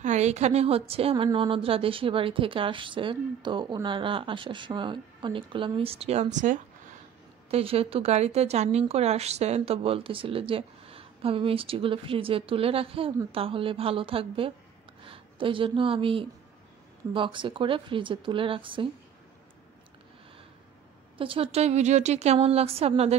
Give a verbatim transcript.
আর এখানে হচ্ছে আমার ননদরা দেশের বাড়ি থেকে আসছেন, তো ওনারা আসার সময় অনেকগুলো মিষ্টি আনছে। তো যেহেতু গাড়িতে জার্নি করে আসছেন, তো বলতেছিল যে ভাবি মিষ্টিগুলো ফ্রিজে তুলে রাখেন তাহলে ভালো থাকবে। তো এই জন্য আমি বক্সে করে ফ্রিজে তুলে রাখছি। তো ছোট্ট এই ভিডিওটি কেমন লাগছে আপনাদের